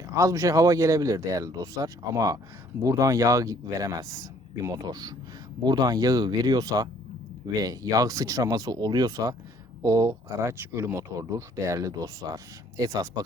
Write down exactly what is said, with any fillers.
Az bir şey hava gelebilir değerli dostlar. Ama buradan yağ veremez bir motor. Buradan yağı veriyorsa ve yağ sıçraması oluyorsa o araç ölü motordur değerli dostlar. Esas bak